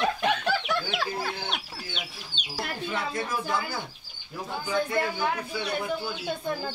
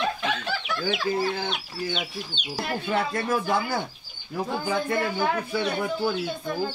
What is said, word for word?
Că e acest cu fratele meu, doamnă. Eu cu fratele meu cu sărbătorii.